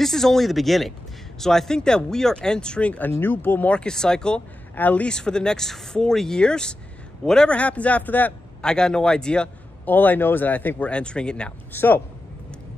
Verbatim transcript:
This is only the beginning. So I think that we are entering a new bull market cycle, at least for the next four years. Whatever happens after that, I got no idea. All I know is that I think we're entering it now. So